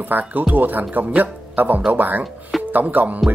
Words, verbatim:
pha cứu thua thành công nhất ở vòng đấu bảng. Tổng cộng